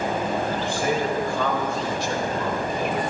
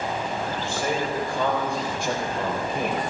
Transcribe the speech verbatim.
To say that the commons feature in King